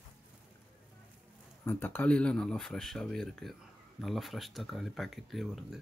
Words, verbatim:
தக்காளியெல்லாம் நல்லா ஃப்ரெஷ்ஷாகவே இருக்குது. நல்லா ஃப்ரெஷ் தக்காளி பேக்கெட்லேயே வருது.